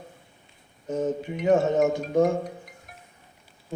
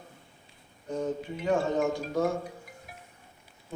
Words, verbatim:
e, dünya hayatında